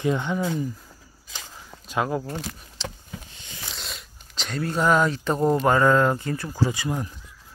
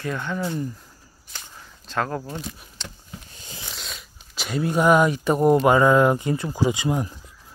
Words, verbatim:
이렇게 하는 작업은 재미가 있다고 말하긴 좀 그렇지만